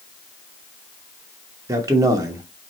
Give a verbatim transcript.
Chapter nine.